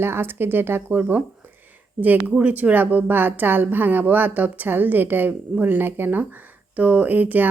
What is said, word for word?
আজকে যেটা করব যে গুড়ি চুড়াবো বা চাল ভাঙাবো আতপ চাল যেটাই বলি না কেন। তো এই যে